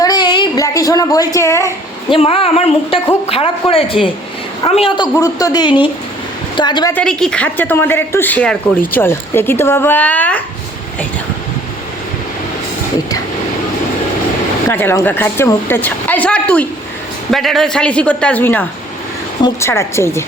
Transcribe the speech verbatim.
এই ব্ল্যাকি সোনা বলছে যে মা আমার মুখটা খুব খারাপ করেছে, আমি অত গুরুত্ব দিইনি। তো আজ বেচারি কি খাচ্ছে তোমাদের একটু শেয়ার করি, চলো দেখি তো বাবা। এই দেখো এটা কাঁচা লঙ্কা খাচ্ছে, মুখটা এই সর তুই ব্যাটার হয়ে সালিসি করতে আসবি না, মুখ ছাড়াচ্ছে এই যে।